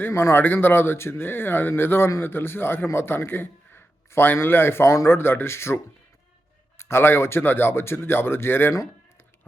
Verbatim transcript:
మనం అడిగిన తర్వాత వచ్చింది, అది నిజమని తెలిసి ఆఖరి మొత్తానికి finally I found out that is true. అలాగే వచ్చింది, ఆ జాబ్ వచ్చింది, జాబ్లో చేరాను.